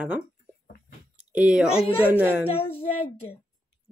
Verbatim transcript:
Et on vous donne... Euh,